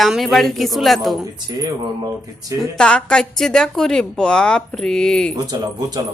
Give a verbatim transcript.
আমি বাড়ির কি চুলা তো তা কাটছে দেখো রে বাপ রে।